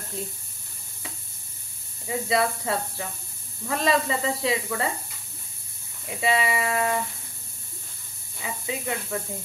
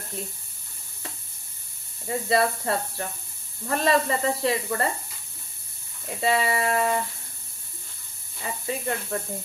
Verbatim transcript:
just hubs भल लगुला तो shade गुड़ा एटा एप्रिकट बोधे